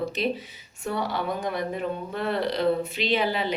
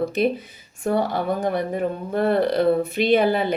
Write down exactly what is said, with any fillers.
Okay. So அவங்க வந்து ரொம்ப ஃப்ரீயாலாம் இல்லை,